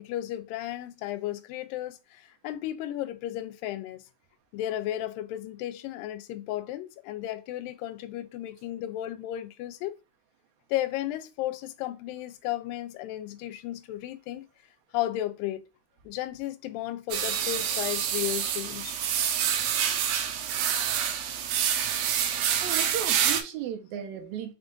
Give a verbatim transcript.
inclusive brands, diverse creators, and people who represent fairness. They are aware of representation and its importance, and they actively contribute to making the world more inclusive. The awareness forces companies, governments, and institutions to rethink how they operate. Gen Z's demand for justice drives real change. I also appreciate their ability